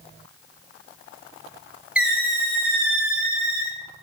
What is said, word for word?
(no speech)